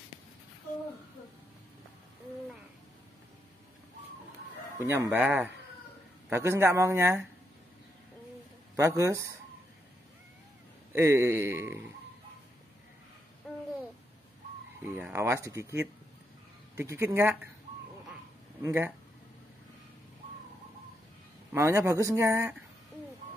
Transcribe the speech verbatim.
Punya Mbah. Bagus nggak maunya? Bagus. Eh. Iya, awas digigit. Digigit nggak? Enggak. Maunya bagus nggak?